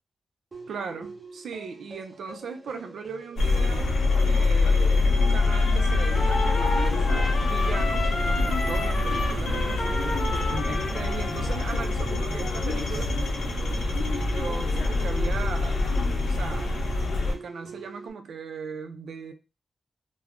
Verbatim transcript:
Claro, sí, y entonces, por ejemplo, yo vi un video de un canal que se dedica como a analizar villanos en videojuegos, películas y eso. Este, y entonces analizó como que esta película y vio que había, o sea, el canal se llama como que de